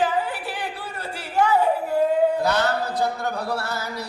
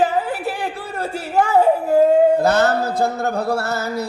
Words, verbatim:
रामचंद्र भगवान